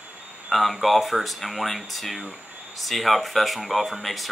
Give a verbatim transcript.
um, golfers and wanting to see how a professional golfer makes their